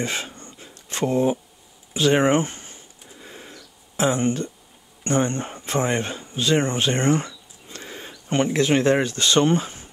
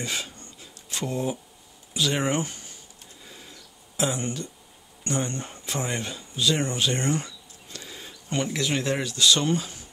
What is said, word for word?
four zero and nine five zero zero, and what it gives me there is the sum